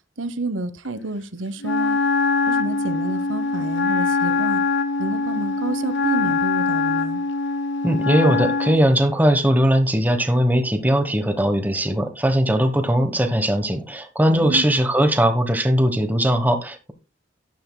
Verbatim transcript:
但是又没有太多的时间收啊，有什么简单的方法呀，或者习惯能够帮忙高效避免被误导的吗？嗯，也有的，可以养成快速浏览几家权威媒体标题和导语的习惯，发现角度不同再看详情，关注嗯，事实核查或者深度解读账号，